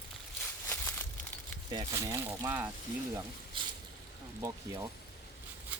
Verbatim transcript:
แตกแขนงออกมาสีเหลืองบ่เขียว